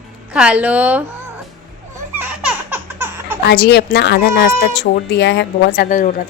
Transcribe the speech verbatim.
खा लो। आज ये अपना आधा नाश्ता छोड़ दिया है, बहुत ज़्यादा रो रहा था।